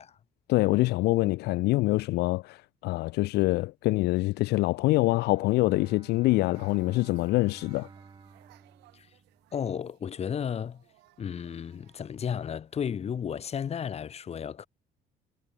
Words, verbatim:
对，我就想问问你看，你有没有什么呃，就是跟你的这些这些老朋友啊、好朋友的一些经历啊，然后你们是怎么认识的？哦，我觉得，嗯，怎么讲呢？对于我现在来说呀。